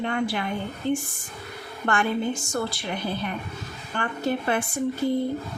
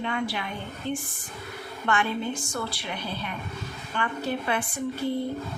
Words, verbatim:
ना जाए इस बारे में सोच रहे हैं। आपके पर्सन की